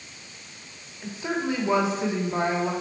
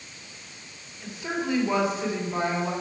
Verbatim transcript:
It certainly was sitting by a